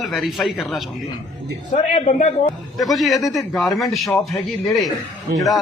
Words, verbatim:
Verify ਕਰਨਾ ਚਾਹੁੰਦੇ ਹਾਂ। ਸਰ ਇਹ ਬੰਦਾ ਕੌਣ? ਦੇਖੋ ਜੀ, ਇਹਦੇ ਤੇ ਗਾਰਮੈਂਟ ਸ਼ਾਪ ਹੈਗੀ ਨੇੜੇ, ਜਿਹੜਾ